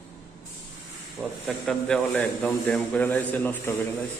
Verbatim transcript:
প্রত্যেকটা দেওয়ালে একদম ড্যাম করে লাইছে, নষ্ট করে লাইছে।